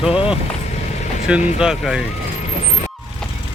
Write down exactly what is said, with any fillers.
to cinta kai.